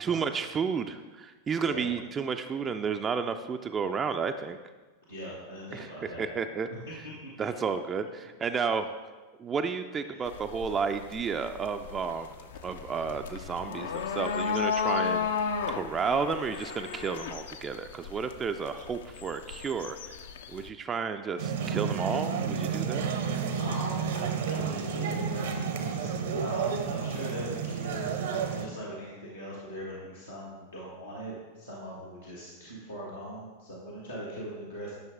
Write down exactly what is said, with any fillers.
too much food. He's going to be eating too much food, and there's not enough food to go around, I think. Yeah. That's all good. And now, what do you think about the whole idea of um, of uh, the zombies themselves? Are you going to try and corral them, or are you just going to kill them altogether? Because what if there's a hope for a cure? Would you try and just kill them all? Would you do that? Just like with anything else, where there are going to be some who don't want it, some of them who are just too far gone. So I'm going to try to kill them aggressively.